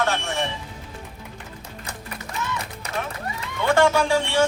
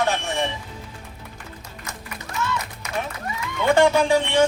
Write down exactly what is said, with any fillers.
నూట పంతొమ్మిది